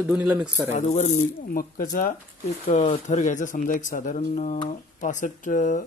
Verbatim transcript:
दोन्हीला mix करायचं. अगोदर मक्काचा एक थर घ्यायचा, समजा एक साधारण पासष्ट